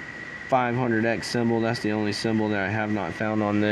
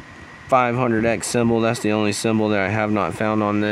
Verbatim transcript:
five hundred X symbol. That's the only symbol that I have not found on this.